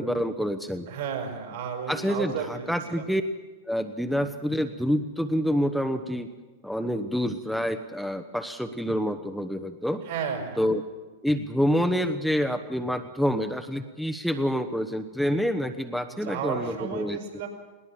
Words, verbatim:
নিবারণ করেছেন। হ্যাঁ, হ্যাঁ। আর ওই আচ্ছা এই যে ট্রাউজার ঢাকা কিনছিলাম। থেকে আ দিনাজপুরের দূরত্ব কিন্তু মোটামুটি অনেক দূর প্রায় আ পাঁচশো কিলোর মতো হবে হয়তো। হ্যাঁ। তো এই ভ্রমণের যে আপনি মাধ্যম এটা আসলে কিসে ভ্রমণ করেছেন? ট্রেনে নাকি বাসে নাকি যাওয়ার অন্য কোনো সময় ওয়েতে? গেছিলাম